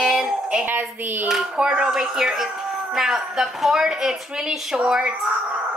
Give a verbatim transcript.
And it has the cord over here. It, now the cord, it's really short.